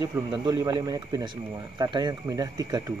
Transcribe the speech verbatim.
Belum tentu lima limanya kepindah semua, kadang yang kepindah tiga dulu.